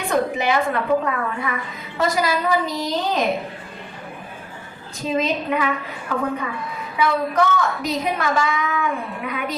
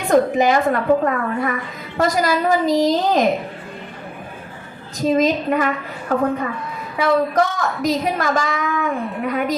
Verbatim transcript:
สุดแล้วสำหรับพวกเรานะคะเพราะฉะนั้นวันนี้ชีวิตนะคะขอบคุณค่ะเราก็ดีขึ้นมาบ้างนะคะ